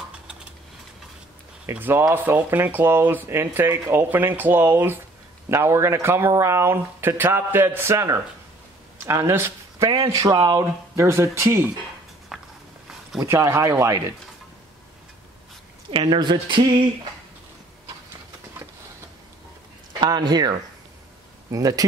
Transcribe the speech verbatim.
Exhaust open and closed, intake open and closed. Now we're going to come around to top dead center. On this fan shroud, there's a T, which I highlighted. And there's a T on here. And the T